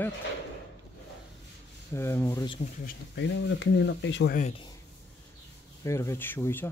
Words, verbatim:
ما وريتكمش كيفاش نقينا، ولكن الا نقيت عادي غير بهاد الشويته